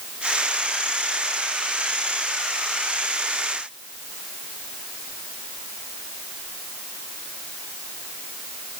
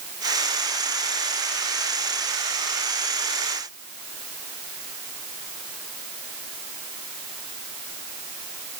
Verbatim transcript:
(no speech)